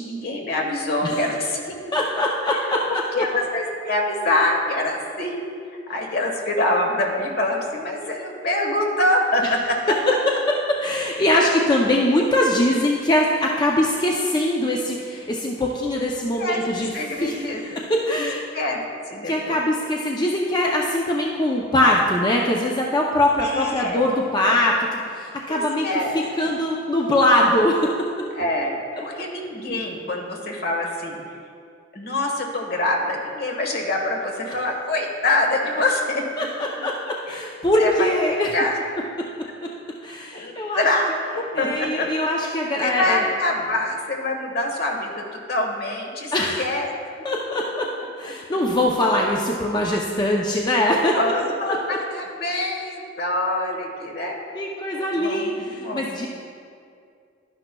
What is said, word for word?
Ninguém me avisou que era assim. Tinha pessoas que me avisaram que era assim, aí elas viravam pra mim e falavam assim: "Mas você não perguntou?" E acho que também muitas dizem que a acaba esquecendo esse esse um pouquinho desse momento de fi Esquece que acaba depois. esquecendo. Dizem que é assim também com o parto, né, que às vezes até o próprio a própria dor É. do parto acaba meio que Esquece. ficando nublado. É, porque ninguém, quando você fala assim: "Nossa, eu tô grávida", ninguém vai chegar pra você e falar: "Coitada de você". Por Você vai quê? ficar Eu acho é, brava. e eu acho que a gra Você vai eh acabar, você vai mudar sua vida totalmente, esquece. Não vão falar isso pra uma gestante, né? Parabéns, olha que, né. Que coisa linda. Mas de